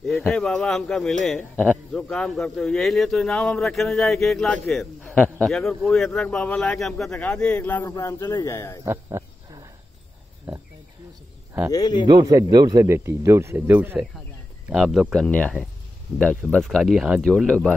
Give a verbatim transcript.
एक ही बाबा हमका मिले जो काम करते हो, यही लिए तो इनाम हम रखने जाए कि एक लाख के ये अगर कोई इतना बाबा लाए कि हमका दिखा दे एक लाख रुपए हम चले जाए। दूर से दूर से बेटी दूर से दूर से आप लोग कन्या है, दस बस खाली हाथ जोड़ लो बस।